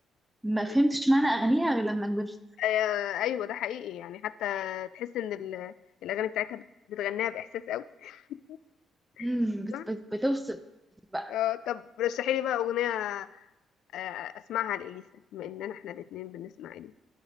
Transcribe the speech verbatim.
ما فهمتش معنى اغانيها غير لما كبرت. آه ايوه ده حقيقي، يعني حتى تحس ان ال- الاغاني بتاعتها بتغنيها باحساس قوي. امم بت- بت- بتوصف بقى. آه طب رشحي لي بقى اغنيه آه اسمعها لإليسا، بما اننا احنا الاثنين بنسمع إليسا.